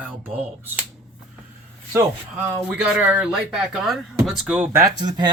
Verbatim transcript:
bulbs. So uh, we got our light back on. Let's go back to the panel.